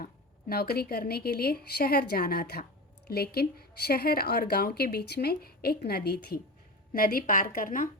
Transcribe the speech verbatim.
नौकरी करने के लिए शहर जाना था, लेकिन शहर और गांव के बीच में एक नदी थी। नदी पार करना